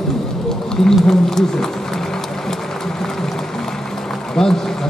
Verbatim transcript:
In home visit.